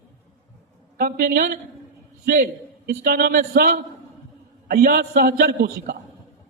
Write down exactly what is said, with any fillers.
Companion cell, इसका नाम है सह या सहचर कोशिका।